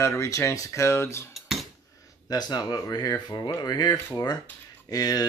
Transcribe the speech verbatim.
How to rechange the codes. That's not what we're here for. What we're here for is